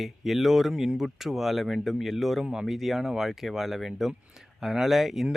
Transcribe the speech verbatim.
எல்லோரும் இன்புற்று வாழ வேண்டும், எல்லோரும் அமைதியான வாழ்க்கை வாழ வேண்டும். அதனால் இந்த